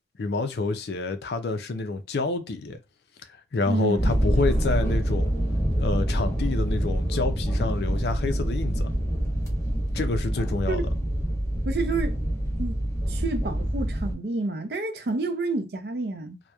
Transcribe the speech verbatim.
羽毛球鞋它的是那种胶底，然后它不会在那种呃场地的那种胶皮上留下黑色的印子，这个是最重要的。不是就是去保护场地嘛？但是场地又不是你家的呀。